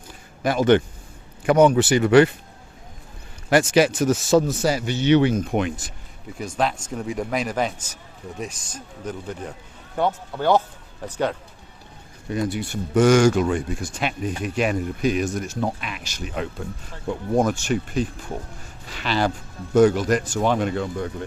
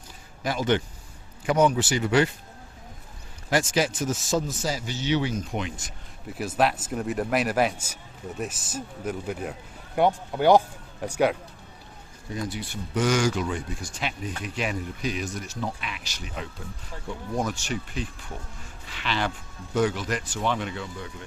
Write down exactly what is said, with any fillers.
That'll do. Come on, Gracile Booth. Let's get to the sunset viewing point, because that's going to be the main event for this little video. Come on, are we off? Let's go. We're going to do some burglary, because technically, again, it appears that it's not actually open, but one or two people have burgled it, so I'm going to go and burgle it.